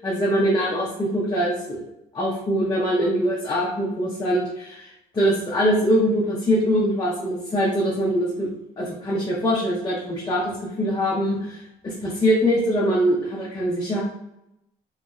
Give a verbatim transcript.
Also wenn man in den Nahen Osten guckt, da ist Aufruhr, wenn man in die U S A guckt, Russland, da ist alles irgendwo passiert, irgendwas. Und es ist halt so, dass man das, also kann ich mir vorstellen, dass Leute vom Staat das Gefühl haben, es passiert nichts oder man hat halt keine Sicherheit.